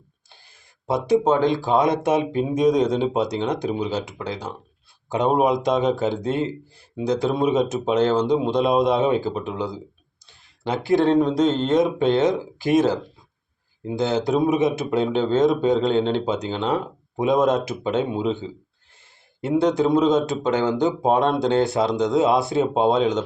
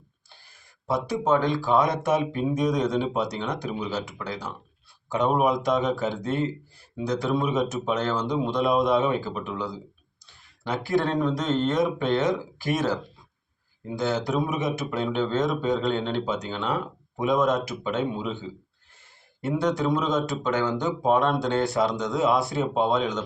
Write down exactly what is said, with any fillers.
பத்து பாடல் காலத்தால் பிந்தியது எதுன்னு பார்த்தீங்கன்னா திருமுருகாற்றுப்படை தான். கடவுள் வாழ்த்தாக கருதி இந்த திருமுருகாற்றுப்படையை வந்து முதலாவதாக வைக்கப்பட்டுள்ளது. நக்கீரரின் வந்து இயற்பெயர் கீரர். இந்த திருமுருகாற்றுப்படையினுடைய வேறு பெயர்கள் என்னன்னு பார்த்தீங்கன்னா புலவராற்றுப்படை, முருகு. இந்த திருமுருகாற்றுப்படை வந்து பாடான் திணையை சார்ந்தது. ஆசிரியப்பாவால் எழுத